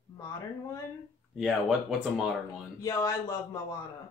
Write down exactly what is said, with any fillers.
modern one? Yeah, what what's a modern one? Yo, I love Moana.